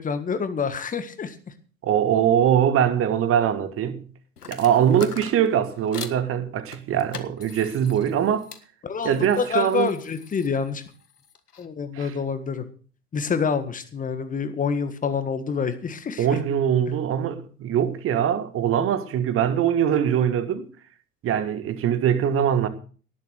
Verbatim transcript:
planlıyorum da. O, o ben de onu ben anlatayım. Ya, almalık bir şey yok aslında. Oyun zaten açık yani. O ücretsiz bir oyun ama Ben ya biraz aldığımda şu galiba an ücretliydi, yanlış hatırlamıyorum da olabilirim. Lisede almıştım, yani bir on yıl falan oldu belki. on yıl oldu ama yok ya, olamaz çünkü ben de on yıl önce oynadım. Yani ikimiz de yakın zamanlar